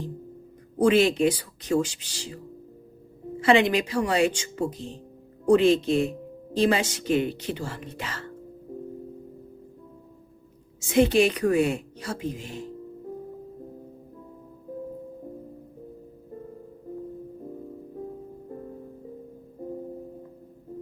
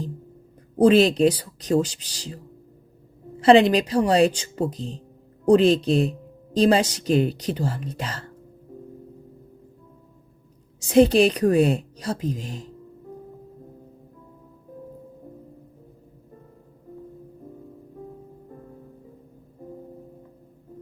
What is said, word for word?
우리에게 속히 오십시오. 하나님의 평화의 축복이 우리에게 임하시길 기도합니다. 세계교회 협의회.